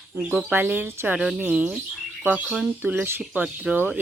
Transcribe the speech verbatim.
গোপালের চরণে কখন তুলসী পত্র